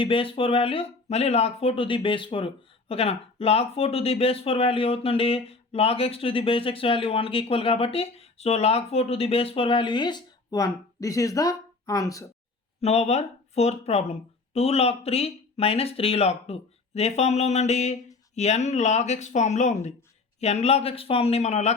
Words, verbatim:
The base four value మళ్ళీ log four to the base four ఓకేనా. Log four to the base four value అవుతుందండి log X to the base X value వన్కి equal కాబట్టి so log four to the base four value is one. This is the answer. Now our fourth problem two log three minus three log two ఇది ఏ ఫామ్లో ఉందండి ఎన్ log X ఫామ్లో ఉంది. ఎన్ log X ఫామ్ని మనం ఎలా